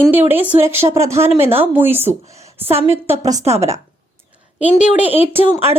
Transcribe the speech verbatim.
ഇന്ത്യയുടെ സുരക്ഷ പ്രധാനമെന്ന് മുയിസു. സംയുക്ത പ്രസ്താവന. ഇന്ത്യയുടെ ഏറ്റവും